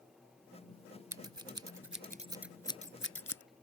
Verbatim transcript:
(no speech)